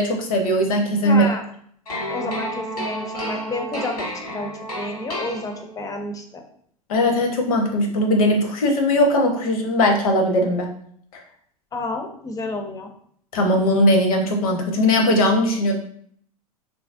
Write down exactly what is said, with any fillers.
çok seviyor. O yüzden kesin benim. Ha. O zaman kesin benim için. Bak benim kocam da açıkları çok beğeniyor. O yüzden çok beğenmişti. Evet evet çok mantıklıymış. Bunu bir deneyip kuş üzümü yok ama kuş üzümü belki alabilirim ben. Aa, güzel oluyor. Tamam bunu deneyeceğim. Çok mantıklı. Çünkü ne yapacağımı düşünüyorum.